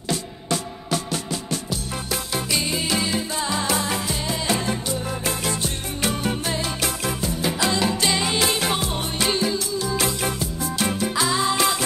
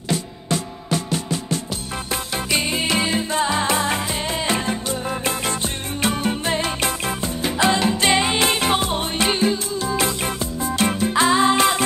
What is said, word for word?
(no speech)